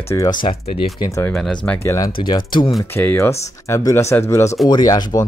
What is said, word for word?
A set egyébként, amiben ez megjelent, ugye a Toon Chaos. Ebből a setből az óriás bontású